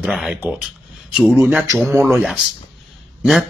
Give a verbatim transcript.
High Court. So Uronya Chomo lawyers. Nya